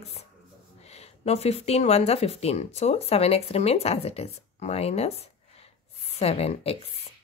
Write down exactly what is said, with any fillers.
Now fifteen ones are fifteen. So seven x remains as it is. Minus seven x.